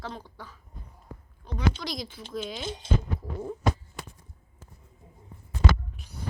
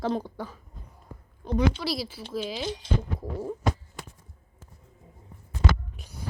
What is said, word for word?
까먹었다. 어, 물 뿌리기 두 개 좋고.